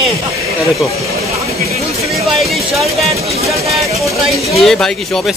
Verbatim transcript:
देखो full sleeve आएगी, shirt है, टी शर्ट है, कोट टाई। ये भाई की शॉप है